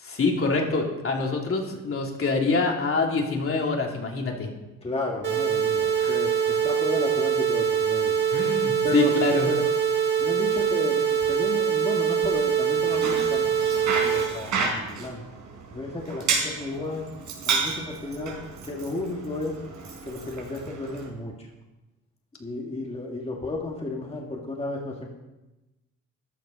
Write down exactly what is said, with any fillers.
Sí, correcto. A nosotros nos quedaría a diecinueve horas, imagínate. Claro, madre mía, que, que está todo el Atlántico de por medio. Sí, Pero claro. me, me han dicho que, según, bueno, no solo que también son los mexicanos que trabajan en Islandia. Me dicen que la gente es igual, hay muchas actividades, que lo único es que los irlandeses beben mucho. Y, y, lo, y lo puedo confirmar porque una vez José